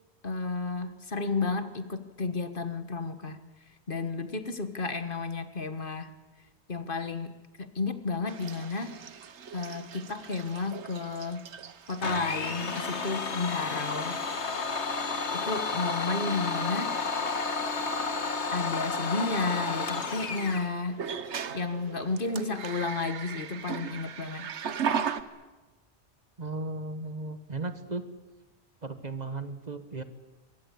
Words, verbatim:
eh, sering banget ikut kegiatan pramuka. Dan Lutfi tuh suka yang namanya kemah. Yang paling inget banget dimana eh, kita kemah ke kota lain, di situ Muharram. Itu momen dimana ada sedihnya, ada capeknya, yang nggak mungkin bisa keulang lagi sih. Itu paling inget banget. Oh, enak tuh perkemahan tuh ya.